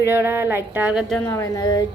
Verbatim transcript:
വീഡിയോയുടെ like target എന്ന് പറയുന്നത്